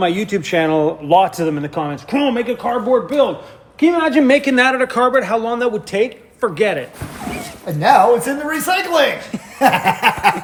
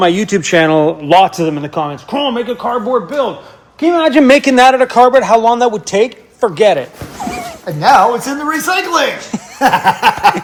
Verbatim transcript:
My YouTube channel, lots of them in the comments, Chrome, make a cardboard build. Can you imagine making that out of cardboard? How long that would take? Forget it. And now it's in the recycling.